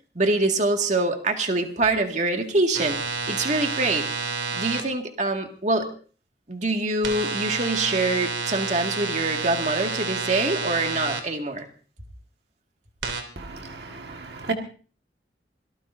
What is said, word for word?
but it is also actually part of your education. It's really great. Do you think, um, well, do you usually share sometimes with your godmother to this day or not anymore?